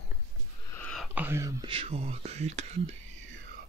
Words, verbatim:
I am sure they can hear